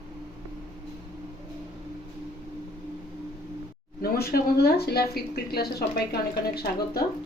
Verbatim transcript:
নমস্কার বন্ধুরা, শিলা fit fit ক্লাসে সবাইকে অনেক অনেক স্বাগত।